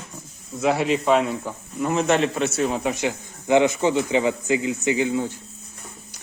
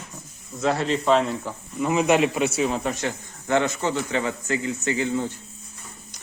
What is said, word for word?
Взагалі файненько. Ну ми далі працюємо, там ще зараз шкоду треба цигель-цигельнуть.